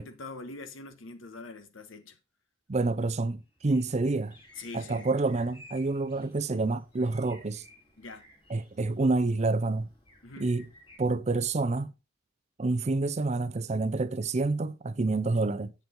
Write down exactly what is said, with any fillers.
De toda Bolivia, sí, unos quinientos dólares estás hecho. Bueno, pero son quince días. Sí, Acá sí, por lo menos hay un lugar que se llama Los Roques. ya. Es, es una isla, hermano. Ujú. Y por persona, un fin de semana te sale entre trescientos a quinientos dólares.